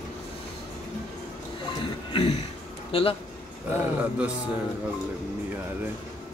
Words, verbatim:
Yalla. Addosso alle mie